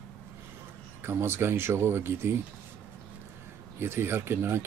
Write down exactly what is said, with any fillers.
կամ ազգային ժողովը գիտի, եթե իհարկե նրանք